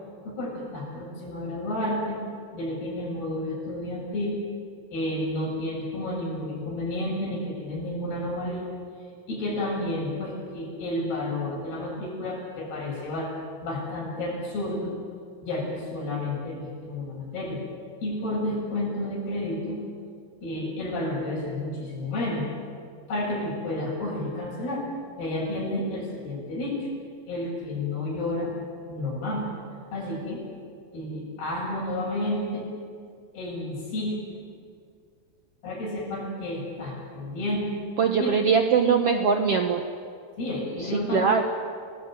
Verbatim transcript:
Por contacto, si voy a graduarme, ya elegí el módulo estudiantil, eh, no tienes como ningún inconveniente ni que tienes ninguna anomalía y que también pues que el valor de la matrícula te parece ba- bastante absurdo, ya que solamente ves una materia y por descuento de crédito eh, el valor debe ser muchísimo menos para que tú puedas coger y cancelar. Y ahí atienden el siguiente dicho: el que no llora no mama. Así que eh, hazlo nuevamente e insiste para que sepan que estás pendiente. Pues yo creería que es lo mejor, mi amor. Sí, es Sí, lo más claro.